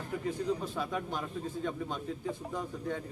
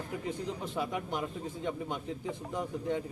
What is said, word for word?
महाराष्ट्र केसरी जवळपास सात आठ महाराष्ट्र केसरी जे आपले मागचे ते सुद्धा सध्या